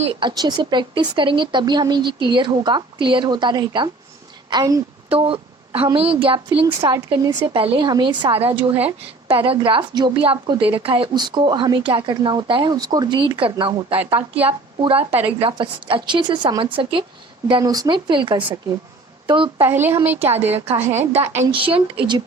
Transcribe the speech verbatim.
अच्छे से प्रैक्टिस करेंगे तभी हमें ये क्लियर होगा, क्लियर होता रहेगा। एंड तो हमें गैप फिलिंग स्टार्ट करने से पहले हमें सारा जो है पैराग्राफ जो भी आपको दे रखा है उसको हमें क्या करना होता है, उसको रीड करना होता है ताकि आप पूरा पैराग्राफ अच्छे से समझ सके, देन उसमें फिल कर सके। तो पहले हमें क्या दे रखा है, द एंशियंट इजिप्ट